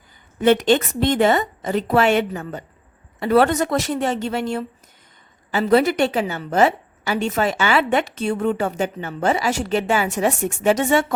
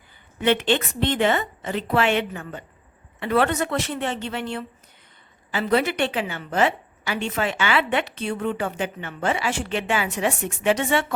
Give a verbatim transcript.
Let x be the required number. And what is the question they are given you? I am going to take a number, and if I add that cube root of that number, I should get the answer as six. That is a